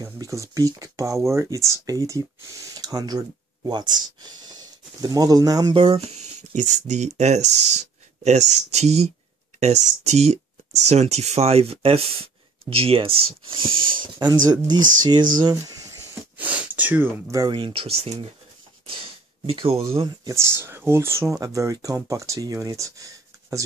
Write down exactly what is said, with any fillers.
because peak power it's eighty hundred watts. The model number is the S S T S T seventy-five F G S, and this is too very interesting because it's also a very compact unit.